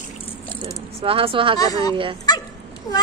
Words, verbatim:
स्वाहा स्वाहा कर रही है।